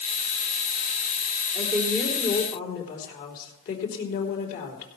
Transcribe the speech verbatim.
As they neared the old omnibus house, they could see no one about.